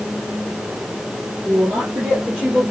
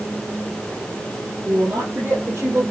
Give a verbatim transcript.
We will not forget that you will